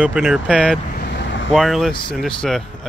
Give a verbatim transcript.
Opener pad, wireless, and just a,